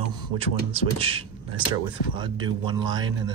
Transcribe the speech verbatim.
which one's which. I start with, I'll do one line and then